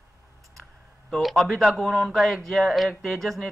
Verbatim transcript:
तो अभी तक उनका एक एक तेजस